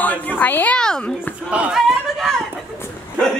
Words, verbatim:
I am. I am again.